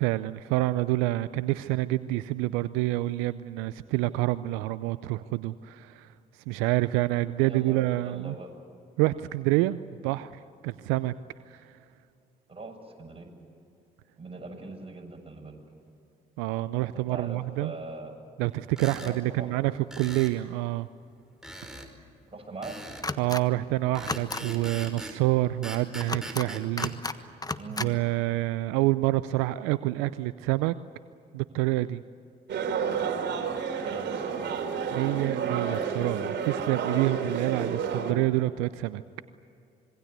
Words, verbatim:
فعلا الفراعنة دول كان نفسي أنا جدي يسيب لي بردية يقول لي يا ابني أنا سبت لك هرم من الأهرامات روح خده. بس مش عارف يعني أجدادي يلا دول. بينا نتمنى بقى. رحت اسكندرية بحر كانت سمك. رحت اسكندريه، من الاماكن اللذيذه جدا، خلي بالك. اه أنا رحت مرة عارف واحدة. آه، لو تفتكر أحمد اللي كان معانا في الكلية اه. رحت معاه. اه رحت أنا وأحمد ونصار وقعدنا هناك شوية حلوين. امم وأول مرة بصراحة آكل أكلة سمك بالطريقة دي. مية مية بصراحة تسلم إيديهم اللي قال على الإسكندرية دول بتوعت سمك.